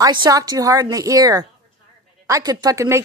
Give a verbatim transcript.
I shocked you hard in the ear. I could fucking make